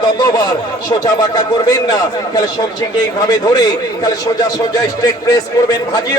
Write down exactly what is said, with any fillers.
ততবার সোজা বাঁকা করবেন না, তাহলে সবজিকে এইভাবে ধরে তাহলে সোজা সোজা স্ট্রেট প্রেস করবেন, ভাজি